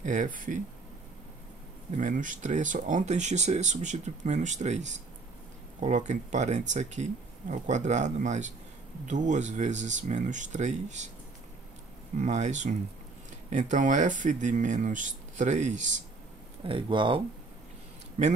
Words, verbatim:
f de menos três. Só, ontem x você substitui por menos três. Coloca entre parênteses aqui, ao quadrado, mais duas vezes menos três, mais um. Então, f de menos três é igual